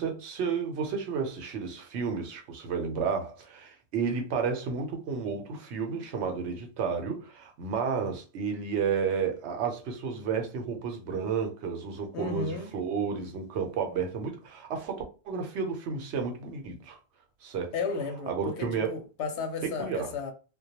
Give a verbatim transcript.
Se, se você tiver assistido esse filme, tipo, você vai lembrar, ele parece muito com um outro filme chamado Hereditário, mas ele é. a- As pessoas vestem roupas brancas, usam coroas de Uhum. flores num campo aberto. É muito, a fotografia do filme sim, é muito bonito, certo? É, eu lembro, Agora o porque, filme é tipo, passava essa, peculiar. essa